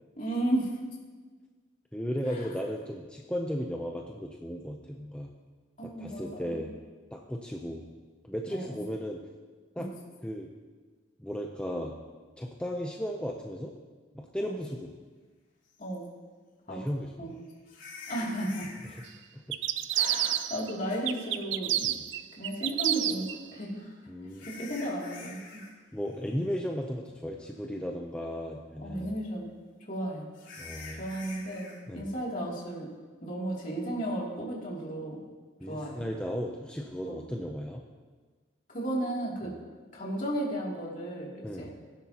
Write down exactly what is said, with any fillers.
음, 그래가지고 나는 좀 직관적인 영화가 좀 더 좋은 것 같아. 뭔가 딱 어, 봤을 맞아. 때 딱 꽂히고. 그 매트릭스 어, 보면은 딱 그 뭐랄까 적당히 심한 것 같으면서 막 때려 어, 부수고 어. 나 이런 게 아, 좋아. 어. 나도 나이 들수록 음, 그냥 심플한 게 좋은 것 같아. 음. 그렇게 생각 안 해. 뭐 애니메이션 같은 것도 좋아해. 지브리라던가 어, 아니면은 애니메이션 좋아해. 어, 좋아하는데, 음. 인사이드 아웃을 너무 제 인생 영화로 꼽을 정도로 좋아해. 인사이드 아웃 혹시 그건 어떤 영화야? 그거는 그 음, 감정에 대한 거를 이제 음,